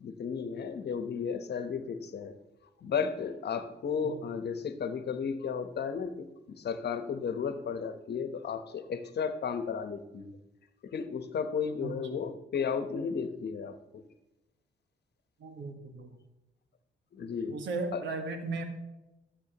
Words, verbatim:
जितनी है जो भी है सैलरी फिक्स है। बट आपको अ, जैसे कभी कभी क्या होता है ना कि सरकार को ज़रूरत पड़ जाती है तो आपसे एक्स्ट्रा काम करा लेती है, लेकिन उसका कोई जो है वो अच्छा। पे आउट नहीं देती है आपको। जी। उसे अ- प्राइवेट में